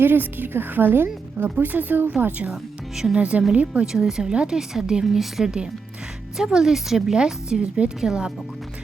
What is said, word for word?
Через кілька хвилин Лапуся зауважила, що на землі почали з'являтися дивні сліди. Це були сріблясті відбитки лапок.